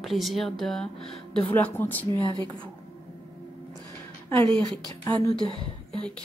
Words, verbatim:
plaisir de, de vouloir continuer avec vous. Allez Eric, à nous deux. Eric.